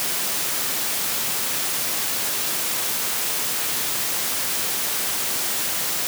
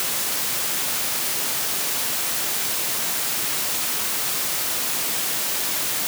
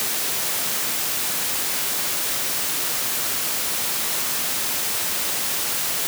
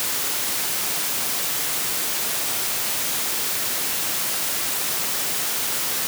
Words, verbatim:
(no speech)